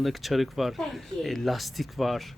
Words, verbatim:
Çarık var, e, lastik var,